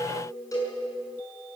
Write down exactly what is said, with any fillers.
(no speech)